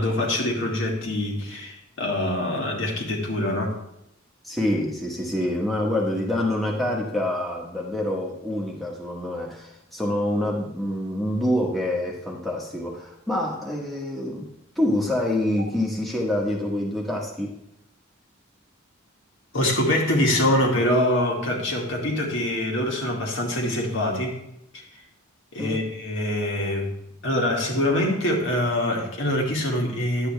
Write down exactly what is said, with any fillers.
quando faccio dei progetti uh, di architettura, no? Sì, sì, sì, sì, ma guarda, ti danno una carica davvero unica, secondo me. Sono una- un duo che è fantastico. Ma eh, tu sai chi si cela dietro quei due caschi? Ho scoperto chi sono, però ca- cioè, ho capito che loro sono abbastanza riservati. E, Mm. e- allora, sicuramente, eh, allora, chi sono? Eh,